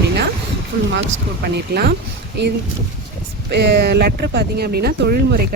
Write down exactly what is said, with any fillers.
அப்படின்னா full marks score பண்ணிடலாம். இது லெட்டர் பார்த்திங்க அப்படின்னா தொழில்முறை